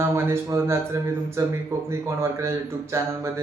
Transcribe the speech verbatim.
मनीष मोर नाचरे मी तुमचं मी कोकणी कोण वारकऱ्या यूट्यूब चॅनलमध्ये